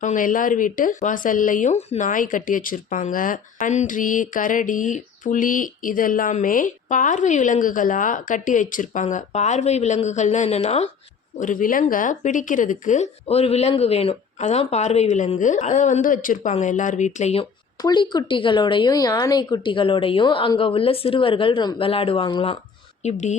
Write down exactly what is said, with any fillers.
அவங்க எல்லார் வீட்டு வாசல்லையும் நாய் கட்டி வச்சிருப்பாங்க. பன்றி, கரடி, புலி இதெல்லாமே பார்வை விலங்குகளா கட்டி வச்சிருப்பாங்க. பார்வை விலங்குகள்னா என்னன்னா, ஒரு விலங்கை பிடிக்கிறதுக்கு ஒரு விலங்கு வேணும், அதான் பார்வை விலங்கு. அதை வந்து வச்சிருப்பாங்க எல்லார் வீட்லையும். புலிக்குட்டிகளோடையும் யானை குட்டிகளோடையும் அங்கே உள்ள சிறுவர்கள் விளையாடுவாங்களாம். இப்படி